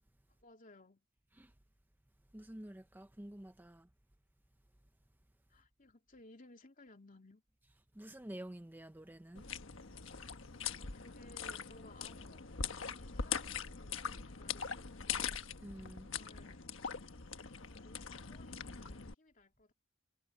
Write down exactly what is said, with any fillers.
맞아요. 무슨 노래일까? 궁금하다. 이 갑자기 이름이 생각이 안 나네요. 무슨 내용인데요, 노래는? 그게 뭔가 아픈 음, 걸 힘이 날 거다.